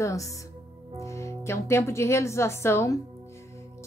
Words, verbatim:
dança, que é um tempo de realização,